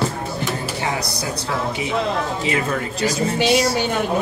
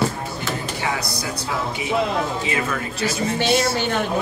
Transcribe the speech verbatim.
cast sets for a gate, gate verdict. Just may or may not